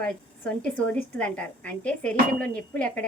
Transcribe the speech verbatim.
సొంటి శోధిస్తుంది అంటారు. అంటే శరీరంలో నొప్పులు ఎక్కడ